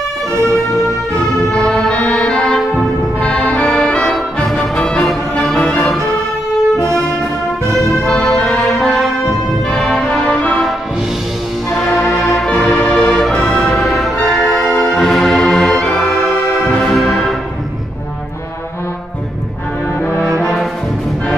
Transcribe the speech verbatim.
(no speech)